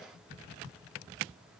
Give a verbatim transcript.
(no speech)